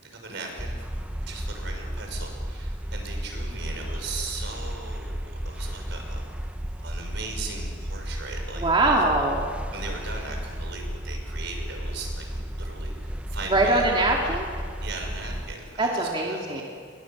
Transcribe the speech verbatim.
pick up a napkin, just put a regular pencil, and they drew me, and it was so, it was like a, an amazing portrait. Like, wow. When they were done, I couldn't believe what they created. It was like literally five Right minutes. On a napkin? Yeah, a napkin. That's amazing.